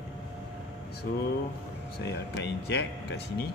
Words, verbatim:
So saya akan inject kat sini.